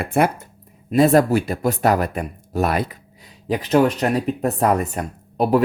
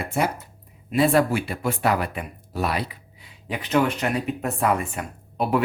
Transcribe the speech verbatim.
рецепт. Не забудьте поставити лайк. Якщо ви ще не підписалися, обов'язково